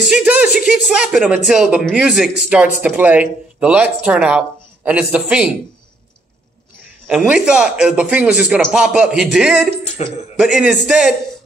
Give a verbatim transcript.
She does. She keeps slapping him until the music starts to play. The lights turn out, and it's the Fiend. And we thought uh, the Fiend was just going to pop up. He did, but in instead,